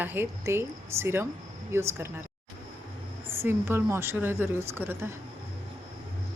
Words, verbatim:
आहे ते serum use करणार आहे. सिंपल मॉइश्चरायझर यूज करत आहे.